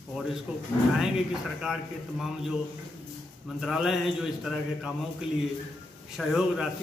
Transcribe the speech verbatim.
और इसको चाहेंगे कि सरकार के तमाम जो मंत्रालय हैं जो इस तरह के कामों के लिए सहयोग राशि